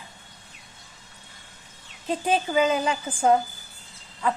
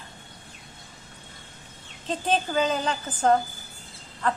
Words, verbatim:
कित्येक वेळेला कसं